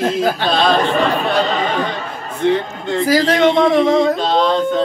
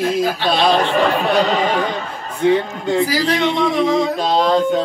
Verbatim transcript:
का सफर जिंदगी का सफर